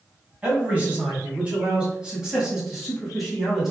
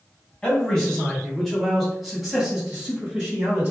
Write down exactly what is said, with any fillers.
Every society which allows successes to superficiality